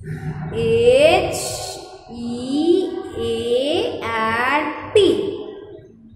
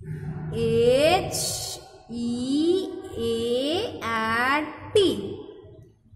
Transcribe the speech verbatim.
H E A and T.